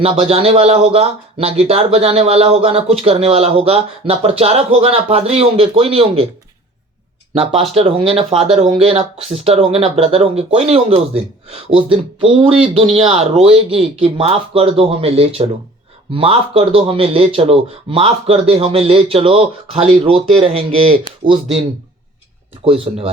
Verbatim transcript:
ना बजाने वाला होगा, ना गिटार बजाने वाला होगा, ना कुछ करने वाला होगा, ना प्रचारक होगा, ना पादरी होंगे, कोई नहीं होंगे, ना पास्टर होंगे, ना फादर होंगे, ना सिस्टर होंगे, ना ब्रदर होंगे, कोई नहीं होंगे उस दिन। उस दिन पूरी दुनिया रोएगी कि माफ कर दो, हमें ले चलो, माफ कर दो, हमें ले चलो, माफ कर दे, हमें ले चलो, खाली रोते रहेंगे। उस दिन कोई सुनने वाला